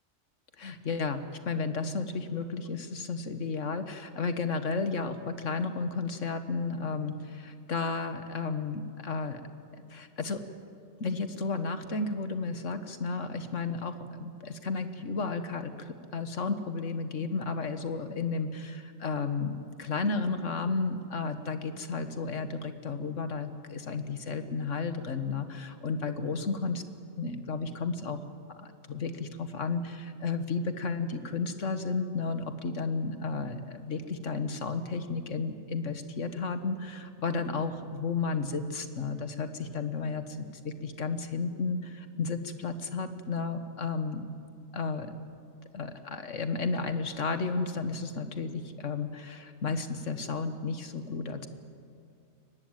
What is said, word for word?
Ja, ich meine, wenn das natürlich möglich ist, ist das ideal. Aber generell ja auch bei kleineren Konzerten, ähm, da, ähm, äh also, wenn ich jetzt drüber nachdenke, wo du mir sagst, ne, ich meine auch, es kann eigentlich überall ka k äh, Soundprobleme geben, aber eher so in dem, ähm, kleineren Rahmen, äh, da geht's halt so eher direkt darüber, da ist eigentlich selten Hall drin, ne? Und bei großen Konzerten, glaube ich, kommt's auch, äh, dr wirklich drauf an, äh, wie bekannt die Künstler sind, ne, und ob die dann, äh, wirklich da in Soundtechnik in investiert haben, aber dann auch, wo man sitzt, ne? Das hört sich dann, wenn man jetzt jetzt wirklich ganz hinten 'n Sitzplatz hat, ne, ähm, äh, d äh, am Ende eines Stadions, dann ist es natürlich, ähm, meistens der Sound nicht so gut, als